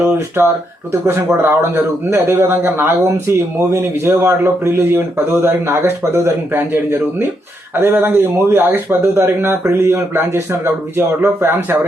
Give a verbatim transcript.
Star Ruthik Roshan కూడా రావడం జరుగుతుంది. అదేవిధంగా నాగవంశీ మూవీని విజయవాడలో ప్రిలీజ్ ఈవెంట్ పదో తారీఖున ఆగస్టు పదో తారీఖున ప్లాన్ చేయడం జరుగుతుంది. అదేవిధంగా ఈ మూవీ ఆగస్టు పదో తారీఖున ప్రిలీజ్ ఈవెంట్ ప్లాన్ చేస్తున్నారు కాబట్టి విజయవాడలో ఫ్యాన్స్ ఎవరైనా